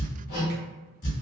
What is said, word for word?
(no speech)